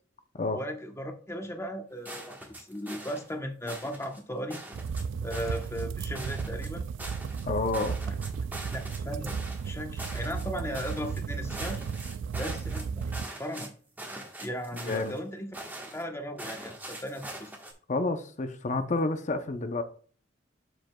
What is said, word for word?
اه. وج جرّبت يا باشا بقى آآ س باستا من مطعم إيطالي آآ في في الشيخ زايد تقريبًا. آه. لأ فرْق بشكل أي نعم طبعًا هي اضرب في اتنين السعر، بس لأ محترمة. يعني لو جامد. أنت ليك في الحاجات دي تعالَ جرّبه يعني صدّقني هتتبسط. خلاص قشطة، أنا هاضطر بس أقفل دلوقتي.